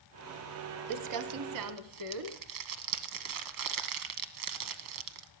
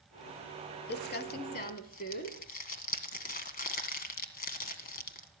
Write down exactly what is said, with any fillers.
Disgusting sound of food.